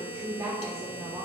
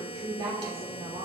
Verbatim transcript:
true back by saying